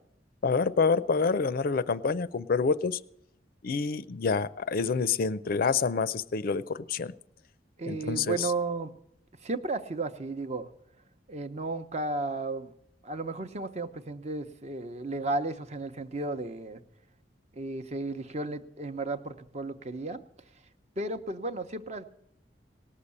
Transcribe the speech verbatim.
Pagar, pagar, pagar, ganar la campaña, comprar votos y ya es donde se entrelaza más este hilo de corrupción. Y Entonces, bueno, siempre ha sido así, digo, eh, nunca, a lo mejor sí hemos tenido presidentes eh, legales, o sea, en el sentido de eh, se eligió le- en verdad porque el pueblo quería, pero pues bueno, siempre